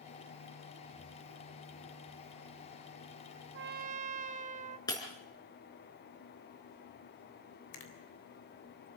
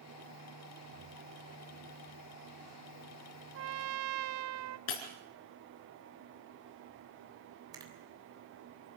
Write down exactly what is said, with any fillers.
(no speech)